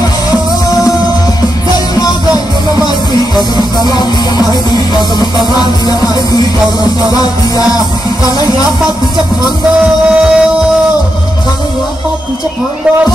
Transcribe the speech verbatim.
Karena ngapa tuh cep handor, karena ngapa tuh cep handor.